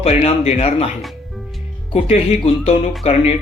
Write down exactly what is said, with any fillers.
परिणाम देणार नाही. कुठेही गुंतवणूक करणे